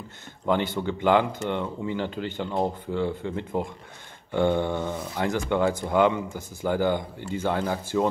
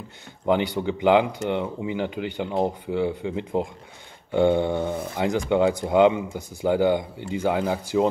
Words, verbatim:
war nicht so geplant, äh, um ihn natürlich dann auch für, für Mittwoch äh, einsatzbereit zu haben. Das ist leider in dieser einen Aktion